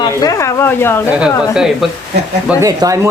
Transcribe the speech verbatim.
เด้อค่ะบ่หยอกเด้อบ่เคยบ่เคยต่อย